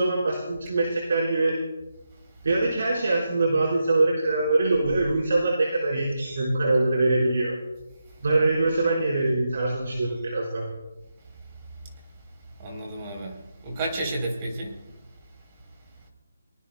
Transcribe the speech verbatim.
aslında bütün meslekler gibi dünyadaki her şey aslında bazı insanların kararları oluyor ve bu insanlar ne kadar yetiştirse bu kararları verebiliyor. Bunlar verebiliyorsa ben niye verediğim tarzı düşünüyorum birazdan. Anladım abi. Bu kaç yaş hedef peki?